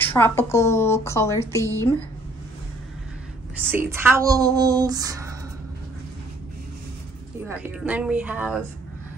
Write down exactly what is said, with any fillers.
tropical color theme. Let's see, towels. You have okay, your, and then we have